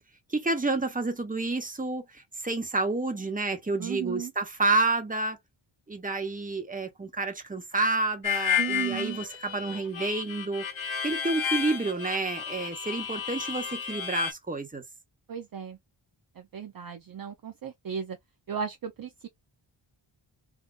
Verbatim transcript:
Que que adianta fazer tudo isso sem saúde, né, que eu digo, Uhum. estafada, e daí, eh, com cara de cansada, e aí Uhum. você acaba não rendendo. Tem que ter um equilíbrio, né, eh, seria importante você equilibrar as coisas. Pois é, é verdade. Não, com certeza. Eu acho que eu preciso